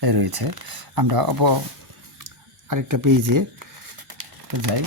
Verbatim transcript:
রয়েছে। আমরা অপ আরেকটা পেজে যাই,